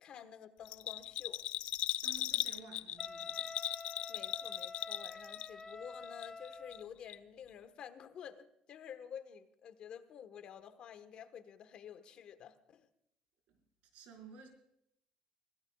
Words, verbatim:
看那个灯光秀。灯就得晚上是不是？没错没错，晚上去。不过呢，就是有点令人犯困。就是如果你呃觉得不无聊的话，应该会觉得很有趣的。怎么